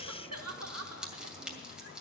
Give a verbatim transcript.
(no speech)